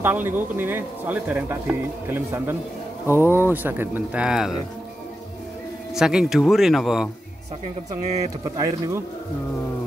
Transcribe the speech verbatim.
Mental niku kenine soalnya dereng tak digelem santen. Oh, saged mental. Saking dhuwure napa? Saking kencenge debet air niku. Oh.